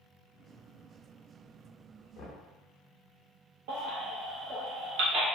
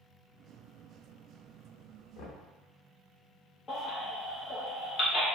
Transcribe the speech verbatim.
(no speech)